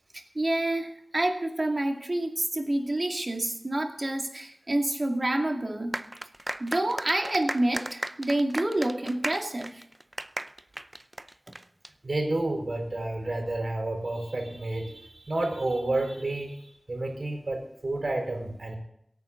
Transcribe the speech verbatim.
Yeah, I prefer my treats to be delicious, not just Instagrammable. Though I admit they do look impressive. They do, but I would rather have a perfect made, not overtly gimmicky, but food item and